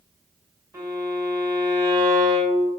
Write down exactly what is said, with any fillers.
(no speech)